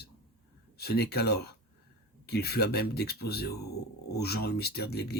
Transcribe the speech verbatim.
Ce n'est qu'alors qu'il fut à même d'exposer aux, aux gens le mystère de l'Église.